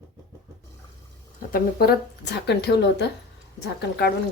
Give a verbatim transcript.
आता मी परत झाकण ठेवलं होतं, झाकण काढून